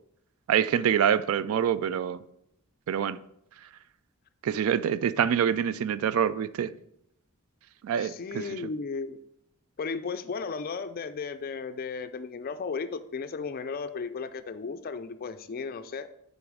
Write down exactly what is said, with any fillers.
Hay gente que la ve por el morbo, pero, pero bueno, qué sé yo, es, es también lo que tiene el cine de terror, ¿viste? Ay, qué sé yo. Sí, pero y pues bueno, hablando de, de, de, de, de mi género favorito, ¿tienes algún género de película que te gusta, algún tipo de cine, no sé?